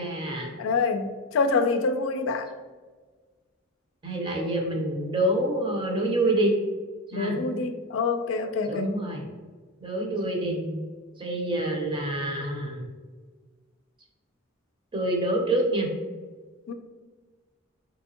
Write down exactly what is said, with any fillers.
Rồi, chơi trò gì cho vui đi bạn. Hay là giờ mình đố đố vui đi. Đố à. vui đi. Ok ok ok. Đúng rồi. Đố vui đi. Bây giờ là tôi đố trước nha.